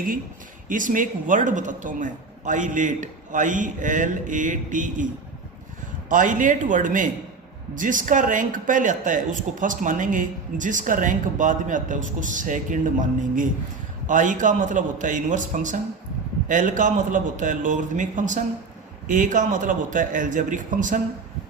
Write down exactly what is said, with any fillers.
इसमें एक वर्ड बताता हूँ मैं, eyelet, I L A T E. Eyelet word में जिसका रैंक पहले आता है उसको फर्स्ट मानेंगे, जिसका रैंक बाद में आता है उसको सेकंड मानेंगे। आई का मतलब होता है इनवर्स फंक्शन, एल का मतलब होता है लॉगरिथमिक फंक्शन, ए का मतलब होता है एल्जेब्रिक फंक्शन,